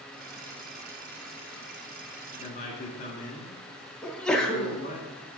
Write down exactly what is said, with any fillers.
That bike is coming in. What?